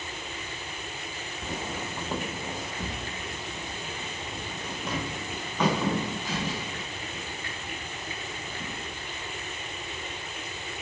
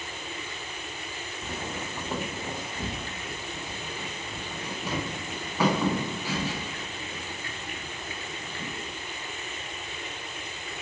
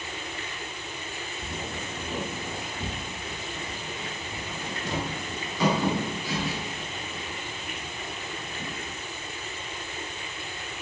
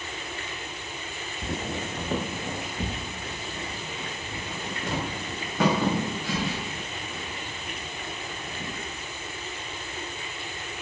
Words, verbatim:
(no speech)